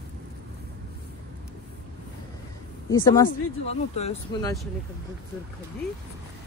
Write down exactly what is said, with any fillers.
И сама... Ну, видела, ну, то есть мы начали как бы в цирк ходить.